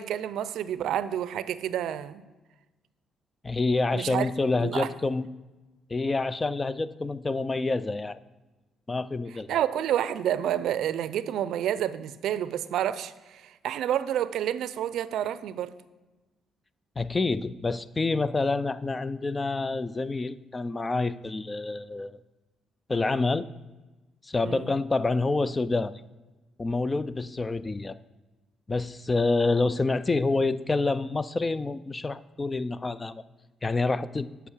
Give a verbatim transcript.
بيتكلم مصري بيبقى عنده حاجة كده. هي مش عشان عارف انتوا يطلعها. لهجتكم هي عشان لهجتكم انت مميزة يعني، ما في لا، هو مثلها. كل واحد م- م- لهجته مميزة بالنسبة له، بس ما اعرفش. احنا برضو لو اتكلمنا سعودي هتعرفني برضو. اكيد، بس في مثلا احنا عندنا زميل كان معاي في ال- في العمل سابقا، مم. طبعا هو سوداني ومولود بالسعودية، بس آه، لو سمعتيه هو يتكلم مصري م- مش راح تقولي انه هذا، يعني راح ت-